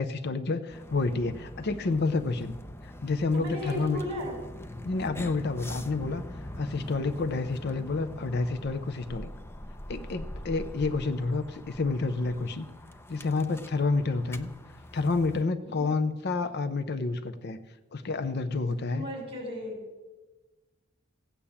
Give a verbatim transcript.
Systolic जो है वो एटी है। अच्छा एक सिंपल सा क्वेश्चन, जैसे हम लोग जो थर्मामीटर, नहीं नहीं आपने उल्टा बोला, आपने बोला सिस्टोलिक को डायसिस्टोलिक बोला और डायसिस्टोलिक को सिस्टोलिक। एक एक, एक ये क्वेश्चन छोड़ो, आप इसे मिलता जुलता क्वेश्चन, जैसे हमारे पास थर्मामीटर होता है ना, थर्मामीटर में कौन सा मेटल यूज़ करते हैं, उसके अंदर जो होता है